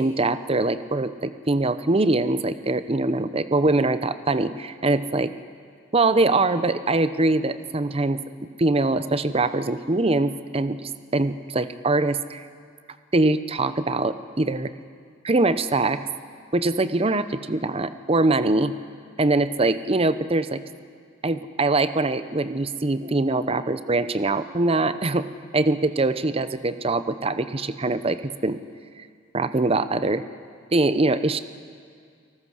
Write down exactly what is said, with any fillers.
in depth, or like we're like female comedians, like they're, you know, men will be like, well, women aren't that funny. And it's like, well, they are, but I agree that sometimes female, especially rappers and comedians and and like artists, they talk about either pretty much sex, which is like, you don't have to do that, or money. And then it's like, you know, but there's like, I, I like when I when you see female rappers branching out from that. I think that Doechii does a good job with that, because she kind of like has been rapping about other things, you know, is she,